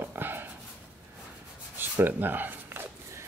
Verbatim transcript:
spread now.